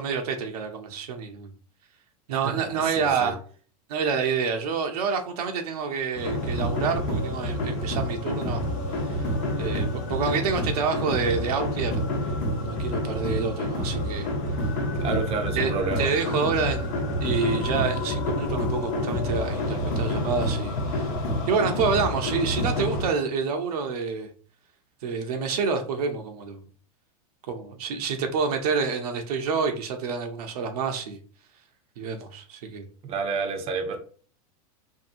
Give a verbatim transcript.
medio tétrica la conversación y no, no, no, no Sí, sí. era, no era la idea. Yo, yo ahora justamente tengo que, que laburar porque tengo que empezar mi turno. Eh, porque aunque tengo este trabajo de, de outlier, no quiero perder el otro, ¿no? Así que Claro, claro, es un te, te problema. dejo ahora y ya en cinco minutos me pongo justamente a interpretar llamadas y, y bueno, después hablamos. Si, si no te gusta el, el laburo de, de, de mesero, después vemos cómo lo, cómo, si, si te puedo meter en donde estoy yo y quizás te dan algunas horas más y, y vemos. Así que Dale, dale, sale.